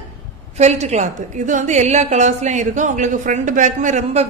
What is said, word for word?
Felt cloth. இது வந்து எல்லா கலர்ஸ்லயும் இருக்கும். உங்களுக்கு ஃப்ரண்ட் பேக்குமே ரொம்ப